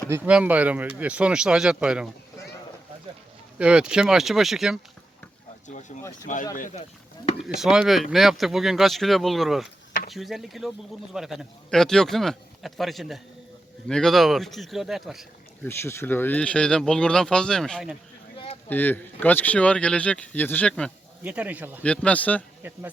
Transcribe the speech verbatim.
Dikmen bayramı. Sonuçta Hacet bayramı. Evet, kim? Aşçıbaşı kim? Aşçıbaşımız İsmail Bey. İsmail Bey, ne yaptık bugün? Kaç kilo bulgur var? iki yüz elli kilo bulgurumuz var efendim. Et yok değil mi? Et var içinde. Ne kadar var? üç yüz kilo da et var. üç yüz kilo. İyi, şeyden, bulgurdan fazlaymış. Aynen. İyi. Kaç kişi var gelecek? Yetecek mi? Yeter inşallah. Yetmezse? Yetmez.